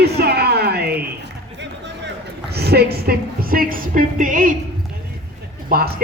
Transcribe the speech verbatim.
Isa ay sixty-six fifty-eight. Basket.